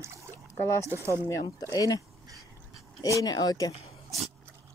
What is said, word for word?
kalastushommia, mutta ei ne, ei ne oikein